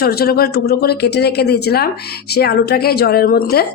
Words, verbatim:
ছোটো ছোটো করে টুকরো করে কেটে রেখে দিয়েছিলাম সেই আলুটাকে জলের মধ্যে